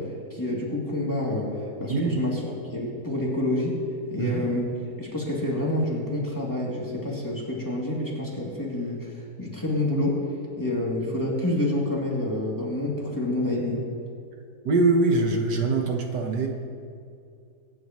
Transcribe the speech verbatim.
qui euh, du coup combat euh, la Oui, surconsommation, qui est pour l'écologie. Et, mhm. euh, et je pense qu'elle fait vraiment du bon travail. Je ne sais pas ce ce que tu en dis, mais je pense qu'elle fait du, du très bon boulot. Et euh, il faudrait plus de gens comme elle euh, dans le monde pour que le monde aille mieux. Oui, oui, oui, je- je- j'en ai entendu parler.